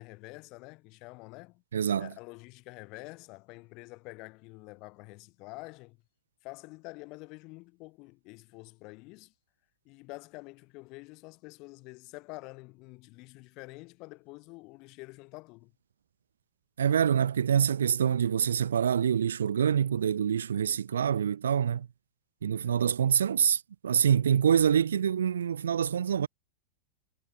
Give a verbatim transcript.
reversa, né? Que chamam, né? É, Exato. a logística reversa, para a empresa pegar aquilo e levar para reciclagem, facilitaria, mas eu vejo muito pouco esforço para isso. E basicamente o que eu vejo são as pessoas, às vezes, separando em, em lixo diferente para depois o, o lixeiro juntar tudo. É velho, né? Porque tem essa questão de você separar ali o lixo orgânico, daí do lixo reciclável e tal, né? E no final das contas, você não. Assim, tem coisa ali que no final das contas não vai.